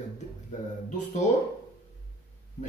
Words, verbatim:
الدستور